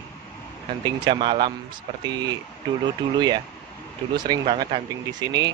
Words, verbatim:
hunting jam malam seperti dulu-dulu ya. Dulu sering banget hunting di sini.